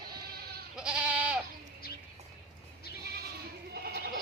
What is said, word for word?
(no speech)